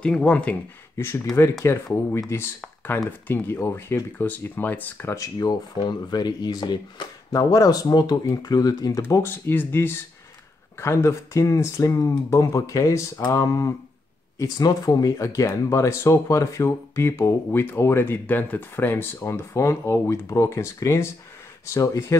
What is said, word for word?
Thing one thing, you should be very careful with this kind of thingy over here because it might scratch your phone very easily. Now, what else Moto included in the box is this kind of thin, slim bumper case. Um, it's not for me again, but I saw quite a few people with already dented frames on the phone or with broken screens. So it has